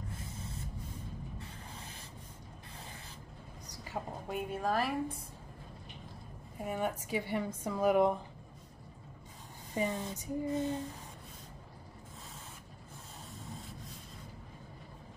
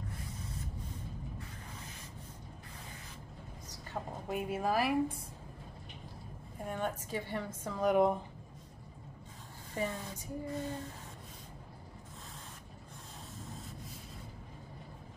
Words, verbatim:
Just a couple of wavy lines. And then let's give him some little fins here.